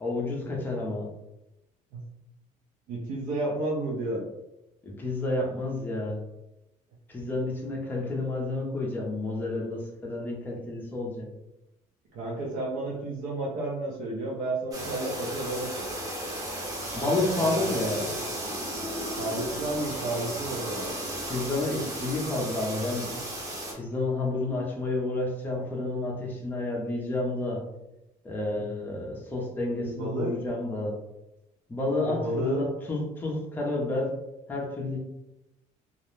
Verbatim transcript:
O ucuz kaçar ama. Bir pizza yapmaz mı diyor. Pizza yapmaz ya. Pizzanın içine kaliteli malzeme koyacağım. Mozzarella'sı falan en kalitelisi olacak. Kanka sen bana pizza makarna söylüyorsun. Ben sana kelle paça börek. Balık pahalı mı ya? Sağlıktan mı sağlıklı mı? Pizzanın işçiliği fazla ama ben pizzanın hamurunu açmaya uğraşacağım. Fırının ateşini ayarlayacağım da eee, sos dengesini Balık. kuracağım da. Balığı at Balığı. fırına, tuz, tuz, karabiber, her türlü